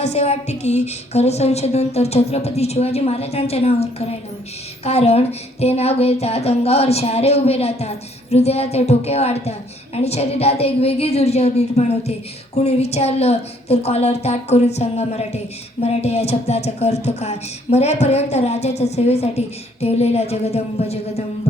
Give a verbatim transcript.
असे वाटते की खरं संशोधन तर छत्रपती शिवाजी महाराजांच्या नावावर करायला हवे, कारण ते नाव घेतात अंगावर शहारे उभे राहतात, हृदयाचे ठोके वाढतात आणि शरीरात एक वेगळीच ऊर्जा निर्माण होते. कुणी विचारलं तर कॉलर ताट करून सांगा मराठे. मराठे या शब्दाचा अर्थ काय? मरेपर्यंत राजाच्या सेवेसाठी ठेवलेला जगदंब जगदंब